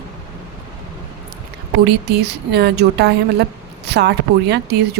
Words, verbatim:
पूरी तीस जोटा है, मतलब साठ पूरियाँ तीस